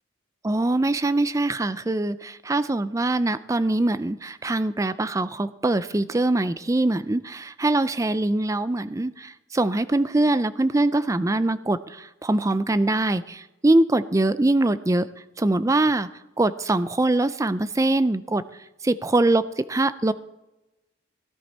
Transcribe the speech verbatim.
อ๋อ ไม่ใช่ ๆ ค่ะ คือถ้าสมมุติว่า ณ ตอนนี้เหมือนทาง Grab อะค่ะ เขาเปิดฟีเชอร์ใหม่ที่เหมือนให้เราแชร์ลิงก์ แล้วเหมือนส่งให้เพื่อน ๆ แล้วเพื่อน ๆ ก็สามารถมากดพร้อม ๆ กันได้ ยิ่งกดเยอะ ยิ่งลดเยอะ สมมุติว่ากด สอง คนลด สามเปอร์เซ็นต์ กด สิบ คนลบ สิบห้า ลบ